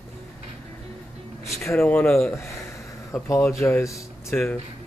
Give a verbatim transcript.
Just kind of want to apologize to